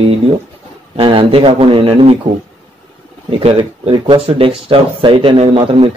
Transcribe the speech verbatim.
Video. And అంతేకాకుండా ఏంటంటే మీకు ఇక రిక్వెస్ట్ డెస్క్టాప్ సైట్ అనేది మాత్రం మీరు